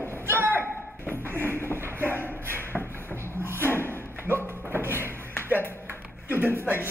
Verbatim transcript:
No. Chương trình này